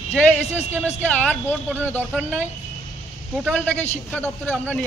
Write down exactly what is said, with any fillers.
যে এসএসকেএমএসকে আর বোর্ড গঠনের দরকার নাই, টোটালটাকে শিক্ষা দপ্তরে আমরা নিয়ে